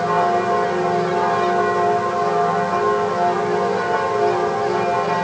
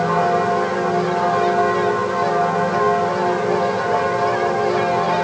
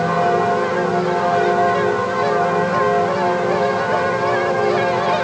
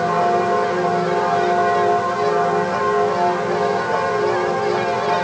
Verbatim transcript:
(no speech)